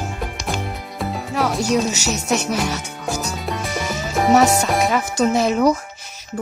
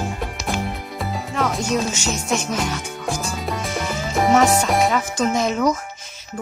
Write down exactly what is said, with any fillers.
No i już jesteśmy na dworcu. Masakra w tunelu.